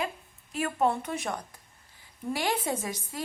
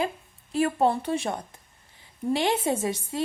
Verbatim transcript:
e o ponto J. Nesse exercício,